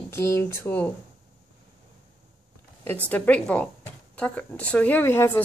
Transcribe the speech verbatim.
game tool. It's the brick wall. So here we have a